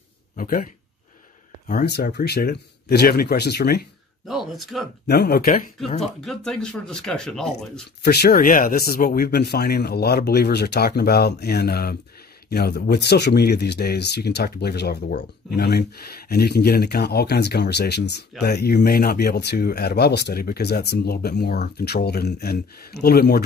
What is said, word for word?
Okay. All right. So I appreciate it. Did you have any questions for me? No, that's good. No? Okay. Good, th right. good things for discussion, always. For sure, yeah. This is what we've been finding a lot of believers are talking about. And, uh, you know, with social media these days, you can talk to believers all over the world. You mm-hmm. know what I mean? And you can get into con all kinds of conversations yeah. that you may not be able to at a Bible study because that's a little bit more controlled and, and mm-hmm. a little bit more